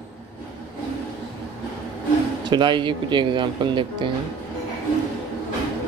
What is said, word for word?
चलाइए कुछ एग्जाम्पल देखते हैं।